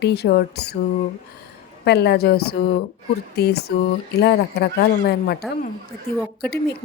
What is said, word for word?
Tea shirts, పెల్లాజోసు, kurtis ఇలా రకరకాలు ఉన్నాయన్నమాట. ప్రతి ఒక్కటి మీకు